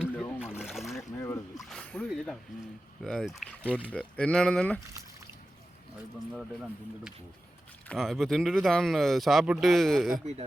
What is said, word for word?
போட்டுட்டு என்ன நடந்ததுன்னா அது இப்போ திண்டுட்டு தான் சாப்பிட்டு